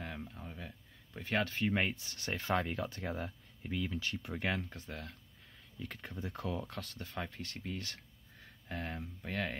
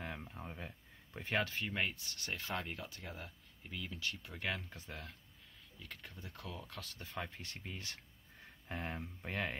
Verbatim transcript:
um, out of it. But if you had a few mates, say five of you got together, it'd be even cheaper again, because you could cover the core cost of the five P C Bs. Um, but yeah,